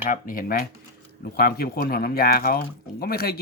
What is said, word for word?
ครับนี่เห็นไหมดูความเข้มข้นของน้ำยาเขาผมก็ไม่เคยกิน